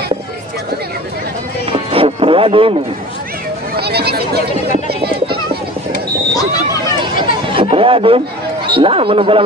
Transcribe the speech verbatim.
सुप्रिया देवी सुप्रिया देवी ना मन बोला